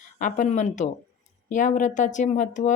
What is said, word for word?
आपण म्हणतो. या व्रताचे महत्त्व